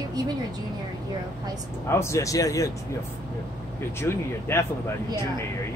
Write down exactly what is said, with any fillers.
Even your junior year of high school. I would suggest, yeah, yeah, yeah, your junior year, definitely by your yeah. junior year.